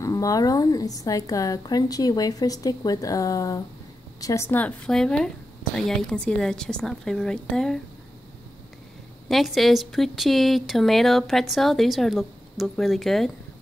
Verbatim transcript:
marron. It's like a crunchy wafer stick with a chestnut flavor. So yeah, you can see the chestnut flavor right there. Next is Poochie tomato pretzel. These are look look really good.